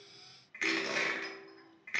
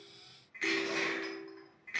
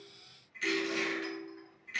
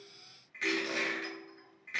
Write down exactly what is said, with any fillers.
(no speech)